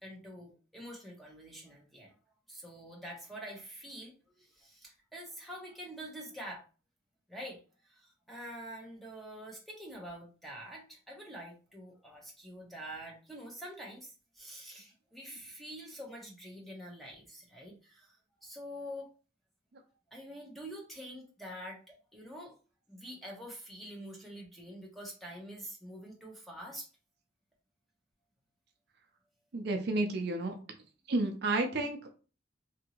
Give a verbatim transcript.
into emotional conversation at the end. So that's what I feel is how we can build this gap, right? And uh, speaking about that, I would like to ask you that, you know, sometimes we feel so much drained in our lives, right? So, I mean, do you think that, you know, we ever feel emotionally drained because time is moving too fast? Definitely, you know. I think